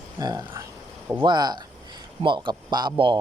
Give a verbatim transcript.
ผมว่าเหมาะกับปลาบ่อ